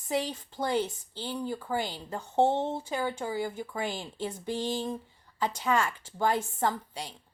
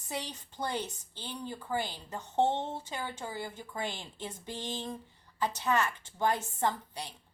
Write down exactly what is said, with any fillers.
safe place in Ukraine. The whole territory of Ukraine is being attacked by something.